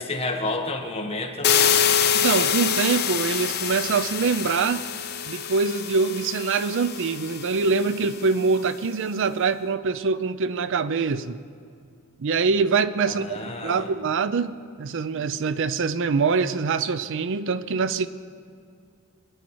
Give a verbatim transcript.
Se revoltam em algum momento? Então, com o tempo, eles começam a se lembrar de coisas, de, de cenários antigos. Então, ele lembra que ele foi morto há quinze anos atrás por uma pessoa com um tiro na cabeça. E aí ele vai começando a lembrar do lado, essas, vai ter essas memórias, esses raciocínios, tanto que na